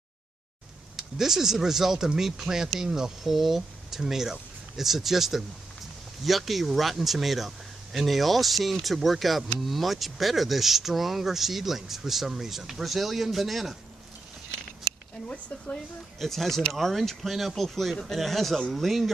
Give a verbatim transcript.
This is the result of me planting the whole tomato. It's a, just a yucky, rotten tomato. And they all seem to work out much better. They're stronger seedlings for some reason. Brazilian banana. And what's the flavor? It has an orange pineapple flavor. And it has a linger.